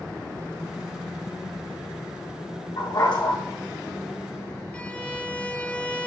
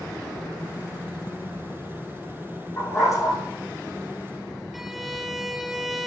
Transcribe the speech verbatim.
(no speech)